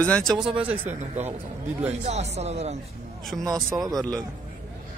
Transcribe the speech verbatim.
Özünə neçə olsa bərəcəksən daha o zaman? Bir lens. İndi az sala verəmişim. Şunu az sala verilədi.